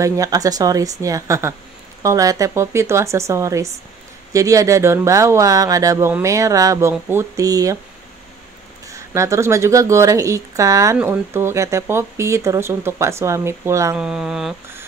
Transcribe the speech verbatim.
banyak aksesorisnya. Kalau teh popi itu aksesoris. Jadi ada daun bawang, ada bawang merah, bawang putih. Nah, terus Mbak juga goreng ikan untuk teh popi. Terus untuk Pak suami pulang